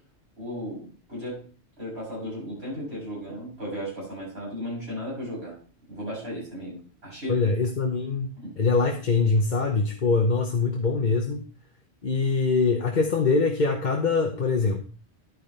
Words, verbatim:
O, podia ter passado o tempo inteiro jogando, pra viagem passar mais rápido, mas não tinha nada pra jogar. Vou baixar esse, amigo. Pois Achei. é, esse pra mim, ele é life-changing, sabe? Tipo, nossa, muito bom mesmo. E a questão dele é que a cada, por exemplo,